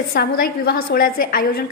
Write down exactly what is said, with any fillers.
सामुदायिक विवाह सोहळ्याचे आयोजन